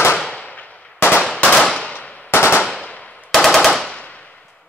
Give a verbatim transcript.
(no speech)